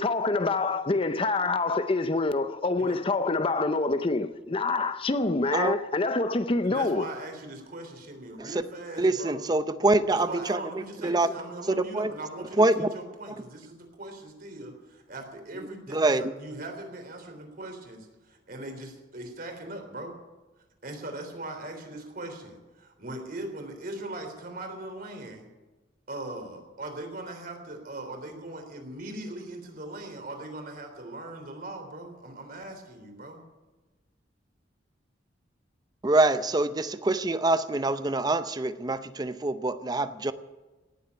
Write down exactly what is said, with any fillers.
talking about the entire house of Israel or when it's talking about the northern kingdom. Not you, man. And that's what you keep doing. That's why I asked you this question, Shimmy. So listen, so the point that I've been trying to make to the last, so the point, the point. This is the question still. After every day, you haven't been answering the questions, and they just they stacking up, bro. And so that's why I asked you this question. When it when the Israelites come out of the land, uh, are they going to have to? Uh, are they going immediately into the land? Or are they going to have to learn the law, bro? I'm, I'm asking you, bro. Right. So that's the question you asked me, and I was going to answer it in Matthew twenty-four, but I have John.